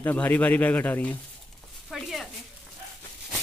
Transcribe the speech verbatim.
इतना भारी भारी बैग हटा रही हैं। फट गया